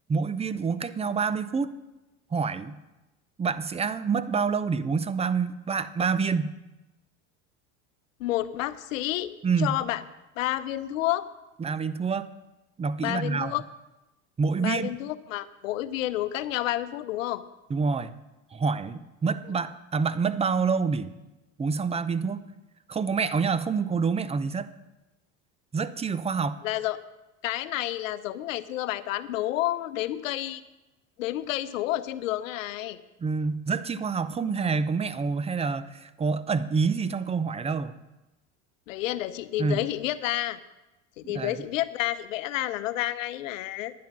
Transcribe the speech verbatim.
Mỗi viên uống cách nhau ba mươi phút. Hỏi bạn sẽ mất bao lâu để uống xong ba mươi, ba, ba viên? Một bác sĩ Ừ, cho bạn ba viên thuốc, ba viên thuốc. Đọc kỹ ba bạn viên thuốc, nào. Mỗi ba viên. viên thuốc mà mỗi viên uống cách nhau ba mươi phút đúng không? Đúng rồi. Hỏi mất bạn à, bạn mất bao lâu để uống xong ba viên thuốc? Không có mẹo nha, không có đố mẹo gì hết. Rất chi là khoa học. Là rồi. Cái này là giống ngày xưa bài toán đố đếm cây đếm cây số ở trên đường này này. Ừ, rất chi khoa học, không hề có mẹo hay là có ẩn ý gì trong câu hỏi đâu. Để yên để chị tìm Ừ. giấy chị viết ra. Chị tìm Đấy. giấy chị viết ra, chị vẽ ra là nó ra ngay mà.